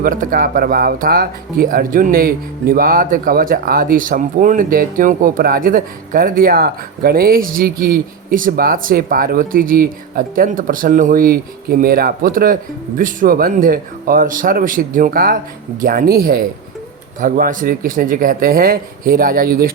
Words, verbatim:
व्रत का प्रभाव था कि अर्जुन ने निवात, कवच आदि संपूर्ण दैत्यों को पराजित कर दिया। गणेश जी की इस बात से पार्वती जी अत्यंत प्रसन्न हुई कि मेरा पुत्र विश्वबंध और सर्व सिद्धियों का ज्ञानी है। भगवान श्री कृष्ण जी कहते हैं, हे राजा युधिष्ठिर,